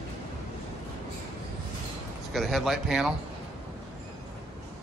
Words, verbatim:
It's got a headlight panel.